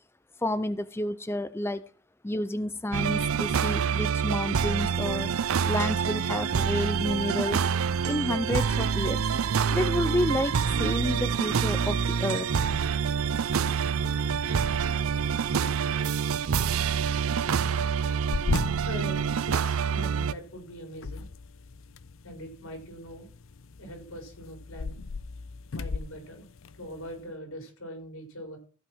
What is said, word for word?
form in the future, like using science to see which mountains or lands will have rare minerals in hundreds of years. That will be like saving the future of the earth. Correct. That would be amazing, and it might, you know, help us, you know, plan mining better to avoid uh, destroying nature